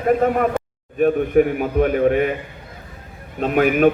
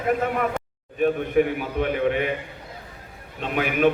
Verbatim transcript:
ದುಶ್ಚರಿ ಮತವಲ್ಲಿಯವರೇ ನಮ್ಮ ಇನ್ನೊಬ್ಬ